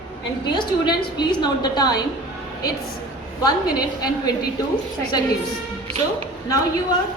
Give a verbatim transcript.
And dear students, please note the time. It's one minute and twenty-two seconds. So now you are